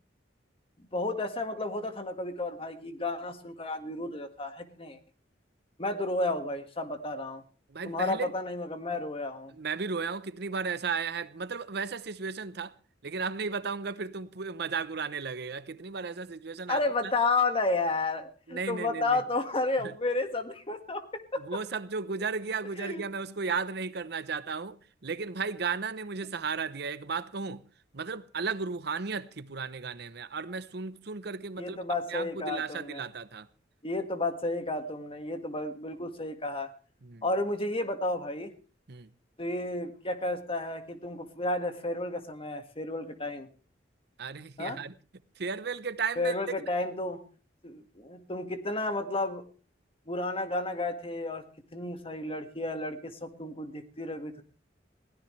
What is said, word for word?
बहुत ऐसा मतलब होता था ना कभी कभार भाई कि गाना सुनकर आदमी रो देता था, है कि नहीं? मैं तो रोया हूँ भाई, सब बता रहा हूँ। भाई तुम्हारा पहले पता नहीं मगर मैं रोया हूँ। मैं भी रोया हूँ, कितनी बार ऐसा आया है, मतलब वैसा सिचुएशन था। लेकिन अब नहीं बताऊंगा, फिर तुम पू- मजाक उड़ाने लगेगा। कितनी बार ऐसा सिचुएशन अरे आता था। बताओ ना यार। नहीं तुम नहीं नहीं बताओ, नहीं, तुम्हारे मेरे साथ नहीं बताओ। वो सब जो गुजर गया गुजर गया, मैं उसको याद नहीं करना चाहता हूँ। लेकिन भाई गाना ने मुझे सहारा दिया, एक बात कहूँ, मतलब अलग रूहानियत थी पुराने गाने में, और मैं सुन सुन करके ये तो मतलब बात अपने आप सही को कहा दिलासा तुमने। दिलाता था। ये तो बात सही कहा तुमने, ये तो बल- बिल्कुल सही कहा। हम्म। और मुझे ये बताओ भाई, हम्म। तो ये क्या कहता है कि तुमको याद है फेयरवेल का समय, फेयरवेल के टाइम? अरे यार, हाँ, फेयरवेल के टाइम में फेयरवेल के लेकिन। टाइम तो तुम कितना मतलब पुराना गाना गाए थे, और कितनी सारी लड़कियां लड़के सब तुमको देखते रह गए थे।